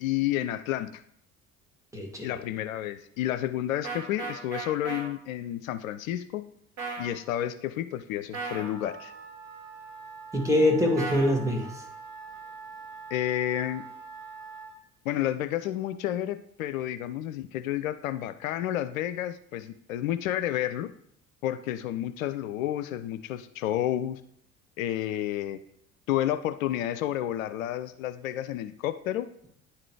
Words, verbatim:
y en Atlanta, Qué y la chévere. primera vez. Y la segunda vez que fui, estuve solo en, en San Francisco, y esta vez que fui, pues fui a esos tres lugares. ¿Y qué te gustó de Las Vegas? Eh, bueno, Las Vegas es muy chévere, pero digamos así que yo diga tan bacano Las Vegas, pues es muy chévere verlo, porque son muchas luces, muchos shows. eh, tuve la oportunidad de sobrevolar las, Las Vegas en helicóptero,